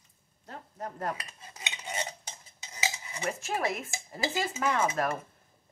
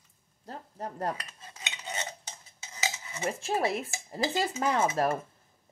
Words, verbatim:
Dump, dump, dump. With chilies, and this is mild though.